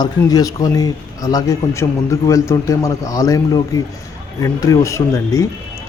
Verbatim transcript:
Parking చేసుకొని అలాగే కొంచెం ముందుకు వెళ్తుంటే మనకు ఆలయంలోకి ఎంట్రీ వస్తుందండి.